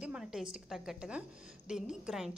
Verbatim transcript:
మన టేస్ట్కి తగ్గట్టుగా దీన్ని గ్రైండ్